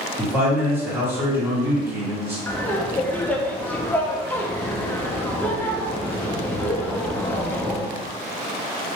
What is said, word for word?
In five minutes, the house surgeon on duty came in.